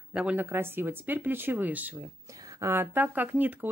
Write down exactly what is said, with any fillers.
довольно красиво. Теперь плечевые швы. А, так как нитка